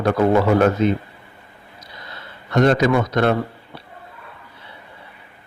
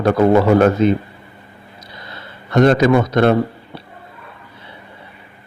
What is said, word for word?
सदक़ल्लाहुल अज़ीम। हज़रत मोहतरम